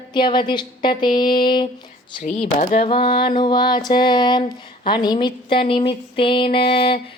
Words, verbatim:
त्यवतिष्ठते। श्रीभगवानुवाच अनिमित्तनिमित्तेन